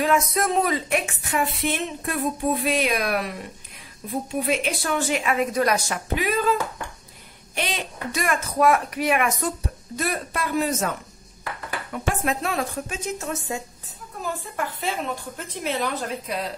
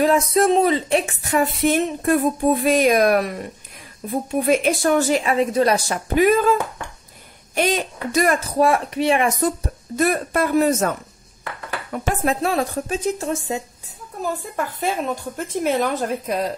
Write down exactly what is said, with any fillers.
De la semoule extra fine que vous pouvez, euh, vous pouvez échanger avec de la chapelure. Et deux à trois cuillères à soupe de parmesan. On passe maintenant à notre petite recette. On va commencer par faire notre petit mélange avec euh,